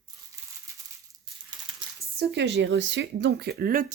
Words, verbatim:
ce que j'ai reçu. Donc le